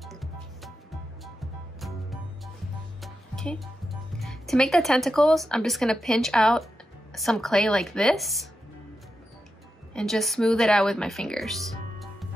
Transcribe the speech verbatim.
Okay. To make the tentacles, I'm just gonna pinch out some clay like this and just smooth it out with my fingers.